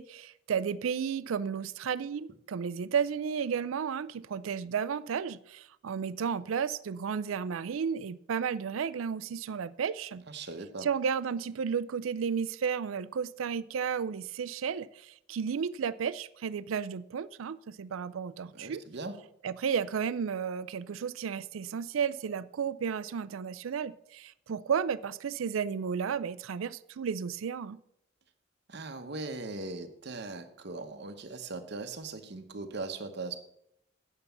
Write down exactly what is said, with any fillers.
Tu as des pays comme l'Australie, comme les États-Unis également, hein, qui protègent davantage en mettant en place de grandes aires marines et pas mal de règles hein, aussi sur la pêche. Ah, je savais Si pas. on regarde un petit peu de l'autre côté de l'hémisphère, on a le Costa Rica ou les Seychelles qui limitent la pêche près des plages de ponte, hein, ça c'est par rapport aux Ouais, tortues. c'est bien. Et après, il y a quand même euh, quelque chose qui reste essentiel, c'est la coopération internationale. Pourquoi? Ben, parce que ces animaux-là, ben, ils traversent tous les océans, hein. Ah ouais, d'accord. OK. Ah, c'est intéressant ça qu'il y ait une coopération internationale.